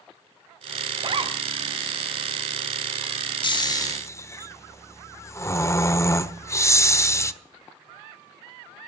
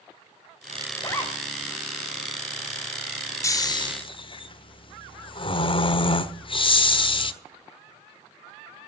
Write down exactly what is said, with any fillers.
(no speech)